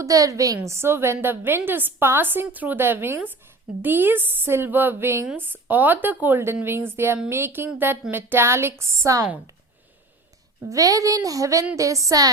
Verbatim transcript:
their wings. So when the wind is passing through their wings, these silver wings or the golden wings, they are making that metallic sound. Where in heaven they sang,